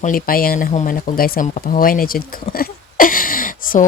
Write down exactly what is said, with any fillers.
Muli pa yung nahuman ako guys, ang makapahuway na jud ko. So,